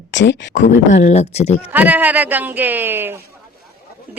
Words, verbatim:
খুবই ভালো লাগছে দেখতে। হর হর গঙ্গে।